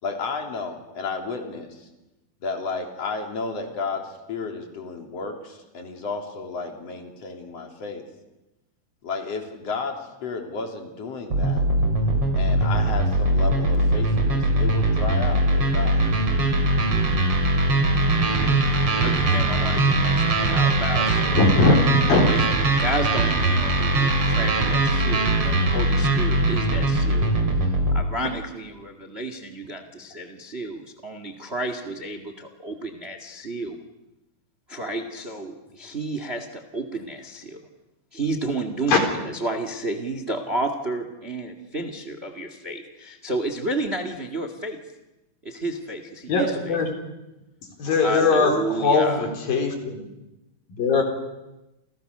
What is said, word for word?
Like, I know and I witness that, like, I know that God's Spirit is doing works, and he's also, like, maintaining my faith. Like, if God's Spirit wasn't doing that, and I had some level of faithfulness, it would dry out and die. Another thing I wanted to mention on how battle guys don't Holy Spirit is that seal. Ironically, in Revelation, you got the seven seals. Only Christ was able to open that seal, right? So he has to open that seal. He's doing doing it. That's why he said he's the author and finisher of your faith. So it's really not even your faith. It's his faith. He yes, is there, there, there are qualifications. There,